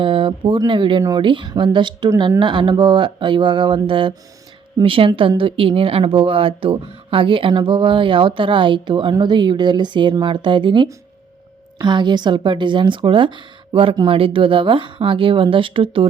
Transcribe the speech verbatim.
ಪೂರ್ಣ ವಿಡಿಯೋ ನೋಡಿ. ಒಂದಷ್ಟು ನನ್ನ ಅನುಭವ, ಇವಾಗ ಒಂದು ಮಿಷನ್ ತಂದು ಏನೇನು ಅನುಭವ ಆಯಿತು, ಹಾಗೆ ಅನುಭವ ಯಾವ ಥರ ಆಯಿತು ಅನ್ನೋದು ಈ ವಿಡಿಯೋದಲ್ಲಿ ಶೇರ್ ಮಾಡ್ತಾಯಿದ್ದೀನಿ. ಹಾಗೆ ಸ್ವಲ್ಪ ಡಿಸೈನ್ಸ್ ಕೂಡ ವರ್ಕ್ ಮಾಡಿದ್ದು ಅದಾವ, ಹಾಗೆ ಒಂದಷ್ಟು ತೋರ್